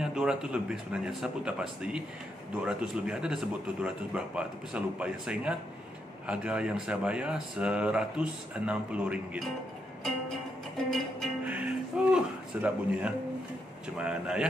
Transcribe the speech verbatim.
dua ratus lebih sebenarnya, saya pun tak pasti dua ratus lebih, ada dah sebut tu dua ratus berapa, tapi saya lupa. Ya, saya ingat harga yang saya bayar seratus enam puluh ringgit. Uh, sedap bunyi ya. Macam mana ya?